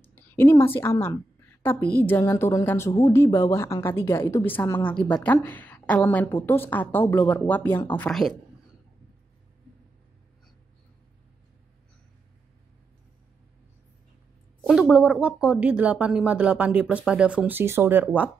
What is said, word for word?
Ini masih aman. Tapi jangan turunkan suhu di bawah angka tiga, itu bisa mengakibatkan elemen putus atau blower uap yang overheat. Untuk blower uap kode delapan lima delapan D plus pada fungsi solder uap,